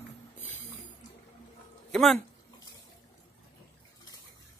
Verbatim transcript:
Come on.